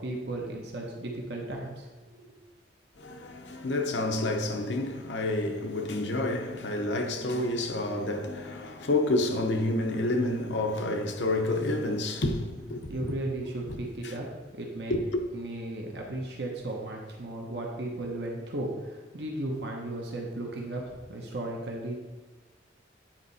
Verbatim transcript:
people in such difficult times. That sounds like something I would enjoy. I like stories uh, that focus on the human element of uh, historical events. You really should pick it up. It made me appreciate so much more what people went through. Did you find yourself looking up historically?